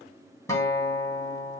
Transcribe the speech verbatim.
(no speech)